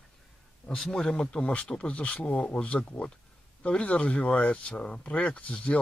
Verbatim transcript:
смотрим о том, а что произошло вот за год. Таврида развивается, проект сделан.